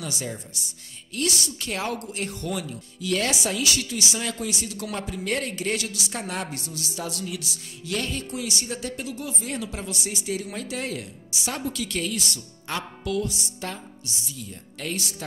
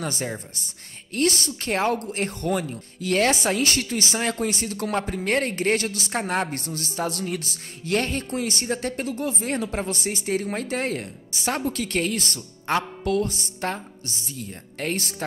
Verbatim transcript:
nas ervas. Isso que é algo errôneo. E essa instituição é conhecida como a primeira igreja dos cannabis nos Estados Unidos. E é reconhecida até pelo governo, para vocês terem uma ideia. Sabe o que que é isso? Apostasia. É isso que está